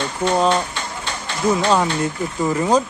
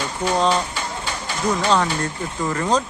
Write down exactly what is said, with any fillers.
ko dun an ni tu ringot